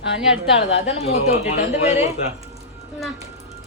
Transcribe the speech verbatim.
ആ ഞാൻ അടുത്ത ആളതാ. അതാണ് മൂത്ത കുട്ടിട്ടോ. എന്താ പേര്?